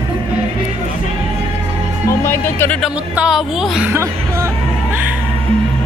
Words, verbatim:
Oh my god, kada damot tawo.